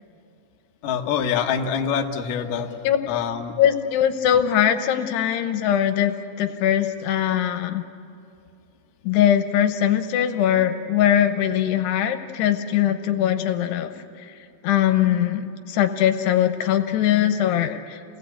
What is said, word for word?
Uh, oh yeah, I'm I'm glad to hear that. It was it Um, was it was so hard sometimes, or the the first uh the first semesters were were really hard because you have to watch a lot of um subjects about calculus or